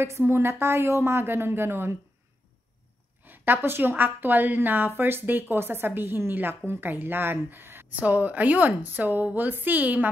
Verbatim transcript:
works muna tayo, mga ganon-ganon. Tapos yung actual na first day ko, sasabihin nila kung kailan. So, ayun. So, we'll see.